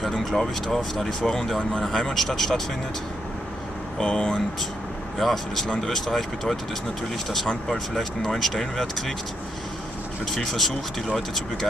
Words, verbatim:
Ich bin unglaublich drauf, da die Vorrunde in meiner Heimatstadt stattfindet. Und ja, für das Land Österreich bedeutet es natürlich, dass Handball vielleicht einen neuen Stellenwert kriegt. Es wird viel versucht, die Leute zu begeistern.